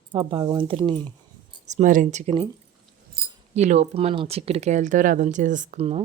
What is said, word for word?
ఆ భగవంతుని స్మరించుకుని ఈలోపు మనం చిక్కుడుకాయలతో రథం చేసుకుందాం.